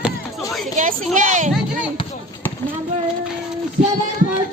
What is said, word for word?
Sige, sige. Number seven.